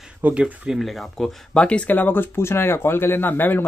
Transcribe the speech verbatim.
वो gift free मिलेगा आपको। बाकी इसके अलावा कुछ पूछना है क्या, कॉल कर लेना, मैं मिलूंगा।